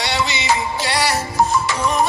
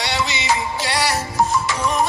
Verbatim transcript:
where we began.